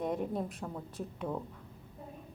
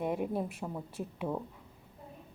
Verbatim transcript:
ಎರಡು ನಿಮಿಷ ಮುಚ್ಚಿಟ್ಟು